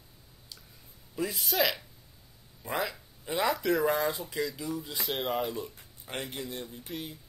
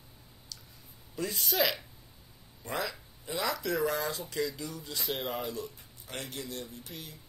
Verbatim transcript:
But he's set, right? And I theorized, okay, dude just said, all right, look, I ain't getting the M V P.